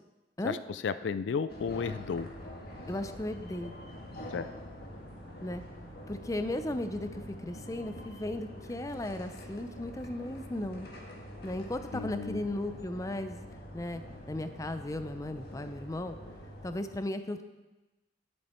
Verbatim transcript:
Você Hã? acha que você aprendeu ou herdou? Eu acho que eu herdei. Certo. Né, porque mesmo à medida que eu fui crescendo, eu fui vendo que ela era assim, que muitas mães não, né. Enquanto eu estava naquele Uhum. núcleo mais, né, da minha casa, eu, minha mãe, meu pai, meu irmão, talvez pra mim aquilo